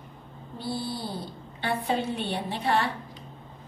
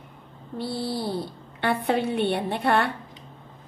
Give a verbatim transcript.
มีอัศวินเหรียญนะคะ